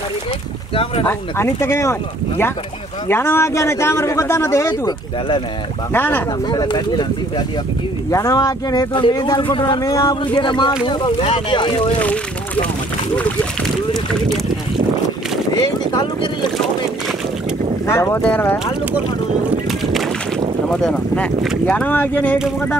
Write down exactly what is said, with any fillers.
අනිත් එක මේ යනවා කියන කාමර මොකද දන්නවද හේතුව? දැල නෑ. නෑ නෑ. පැටලිලා තිබ්බ ඇදී අපි කිව්වේ. යනවා කියන හේතුව මේ දල් කොටන මේ ආපු විදියට මාළු නෑ නෑ ඔය ඒනි කල්ලු කෙරෙල්ල සෝමෙන්නේ. නමෝ තේරෙනවද? කල්ලු කරනකොට නමෝ තේරෙනවද? නෑ. යනවා කියන හේතුව මොකද?